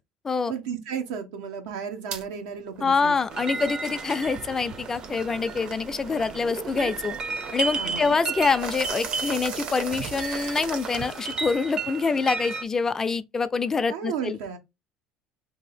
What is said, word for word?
हो. मग दिसायचं तुम्हाला बाहेर जाणारे-येणारे लोकं हां. दिसायचे. आणि कधी-कधी काय व्हायचं माहिती का, खेळभांडे खेळताना कशा घरातल्या वस्तू घ्यायचो आणि मग हां, ती हां. तेव्हाच घ्या म्हणजे एक घेण्याची परमिशन नाही म्हणता येणार, अशी चोरून लपून घ्यावी लागायची जेव्हा आई किंवा कोणी घरात काय नसेल. बोलता?